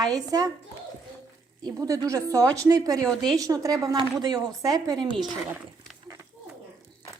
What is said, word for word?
І буде дуже сочний, періодично треба нам буде його все перемішувати.